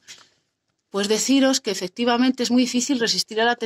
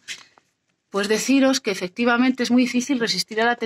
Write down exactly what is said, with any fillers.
Pues deciros que efectivamente es muy difícil resistir a la